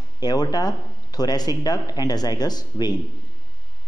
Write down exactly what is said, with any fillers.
aorta, thoracic duct and azygous vein.